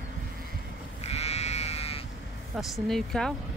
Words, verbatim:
That's the new cow.